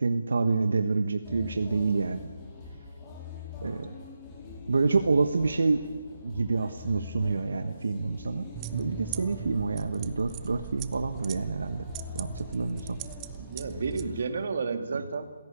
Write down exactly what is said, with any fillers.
senin tabirine dev örümcek gibi bir şey değil yani. Ee, böyle çok olası bir şey gibi aslında sunuyor yani filmi sana. Kesinlikle film o yani. Böyle dört, dört film falandır yani herhalde. Hatırlamıyorsam. Ya benim genel olarak zaten